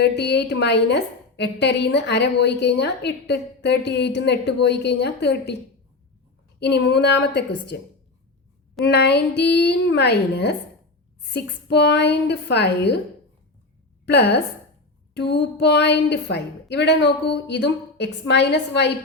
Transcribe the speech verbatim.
Thirty eight minus എട്ടരയിൽ നിന്ന് അര പോയി കഴിഞ്ഞാൽ എട്ട്, തേർട്ടി എയ്റ്റിൽ നിന്ന് എട്ട് പോയി കഴിഞ്ഞാൽ തേർട്ടി. ഇനി മൂന്നാമത്തെ question, nineteen minus six point five plus two point five. ഇവിടെ നോക്കൂ, ഇതും എക്സ് മൈനസ് വൈ